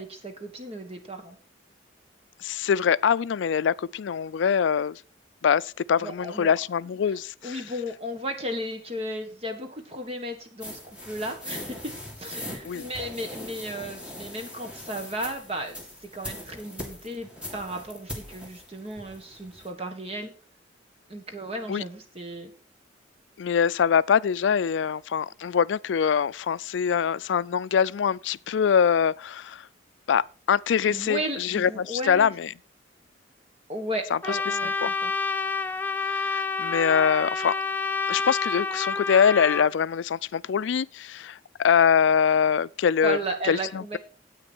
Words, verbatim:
avec sa copine au départ, hein. C'est vrai. Ah oui, non, mais la copine, en vrai, heu, bah, c'était pas Bah, vraiment une on relation amoureuse. oui, bon, on voit qu'elle est qu'il y a beaucoup de problématiques dans ce couple-là. Oui. Mais mais mais heu, mais même quand ça va, bah, c'est quand même très limité par rapport au fait que justement, heu, ce ne soit pas réel. Donc heu, ouais, non, Oui, j'avoue, c'est mais heu, ça va pas déjà et heu, enfin, on voit bien que, heu, enfin, c'est, heu, c'est un engagement un petit peu, heu, bah, intéressé. vouer l J'irai pas jusqu'à là, ouais, mais ouais, c'est un peu spécial, ouais, quoi. c'est ça. Mais heu, enfin, je pense que de son côté à elle, elle a vraiment des sentiments pour lui, heu, qu'elle, Bah, elle heu, l'a elle qu'elle l'a vit en fait complè